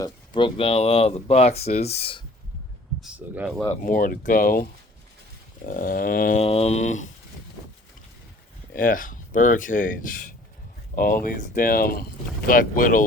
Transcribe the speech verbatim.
I broke down a lot of the boxes. Still got a lot more to go. Um, yeah, birdcage. All these damn Black Widows.